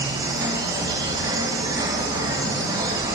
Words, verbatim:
(no speech)